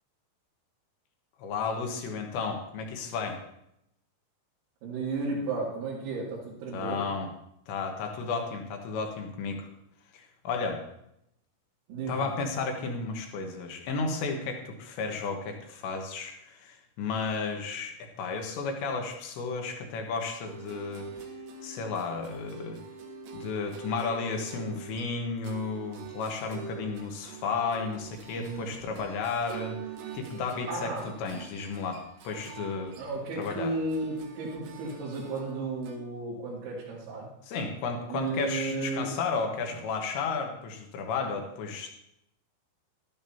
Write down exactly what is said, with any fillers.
Olá, Lúcio, então, como é que isso vai? Anda Yuri, pá, como é que é? Está tudo tranquilo? Então, tá, tá tudo ótimo, tá tudo ótimo comigo. Olha, estava a Diz-me. pensar aqui numas coisas. Eu não sei o que é que tu preferes ou o que é que tu fazes, mas, epá, eu sou daquelas pessoas que até gosta de, sei lá, de tomar ali assim um vinho, relaxar um bocadinho no sofá e não sei o quê, depois de trabalhar. Que tipo de hábitos é que tu Ah, tens? Diz-me lá, depois de o que é que, trabalhar. o que é que costumas fazer quando, quando quer descansar? Sim, quando, quando queres Eh, descansar ou queres relaxar depois do trabalho ou depois.